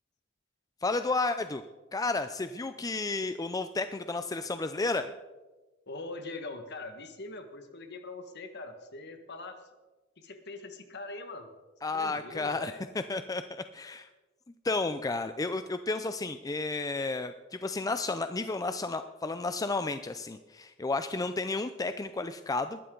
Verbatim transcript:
Fala, Eduardo. Cara, você viu que o novo técnico da nossa seleção brasileira? Ô, Diegão, cara, vi sim, meu, por isso que eu liguei pra você, cara. Pra você falar o que que você pensa desse cara aí, mano. Ah, Surpreendeu, cara. velho. Então, cara, eu, eu penso assim, é, tipo assim, nacional, nível nacional, falando nacionalmente, assim, eu acho que não tem nenhum técnico qualificado,